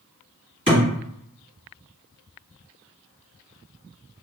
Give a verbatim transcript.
(no speech)